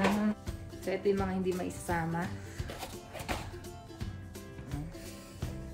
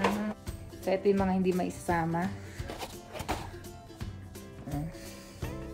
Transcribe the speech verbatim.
So, ito yung mga hindi maisasama.